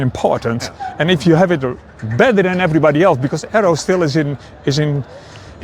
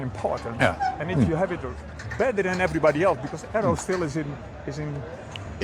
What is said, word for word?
important. Yeah. And if you have it better than everybody else, because Arrow still is in is in